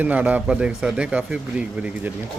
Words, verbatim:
ਨਾੜਾ ਆਪਾਂ ਦੇਖ ਸਕਦੇ ਕਾਫੀ ਬਰੀਕ ਬਰੀਕ ਜਿਹੜੀਆਂ